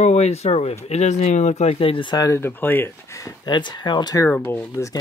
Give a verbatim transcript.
way to start with. It doesn't even look like they decided to play it. That's how terrible this game